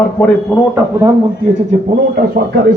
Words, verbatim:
তারপরে পনেরোটা প্রধানমন্ত্রী এসেছে, পনেরোটা সরকার